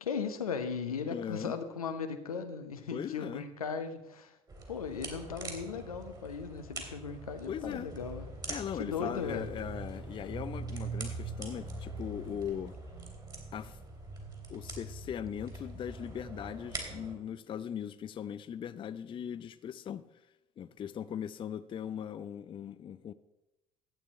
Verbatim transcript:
Que isso, velho? E ele é uhum. casado com uma americana e tinha o é. green card. Pô, ele não tava nem legal no país, né? Se ele tinha green card, pois ele tava é. legal. É, não, que ele doido, fala... É, é, e aí é uma, uma grande questão, né? Que, tipo, o... A, o cerceamento das liberdades nos Estados Unidos, principalmente liberdade de, de expressão. Né? Porque eles estão começando a ter uma... Um, um, um